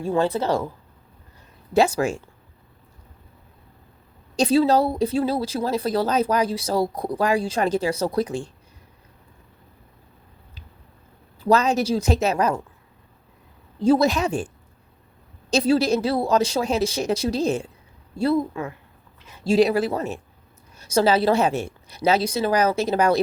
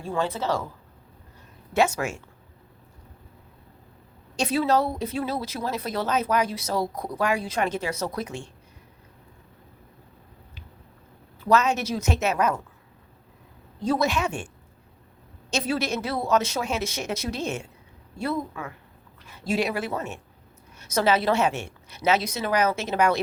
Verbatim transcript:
you want it to go. Desperate. If you know, if you knew what you wanted for your life, why are you so, why are you trying to get there so quickly? Why did you take that route? You would have it if you didn't do all the shorthanded shit that you did. You, you didn't really want it. So now you don't have it. Now you're sitting around thinking about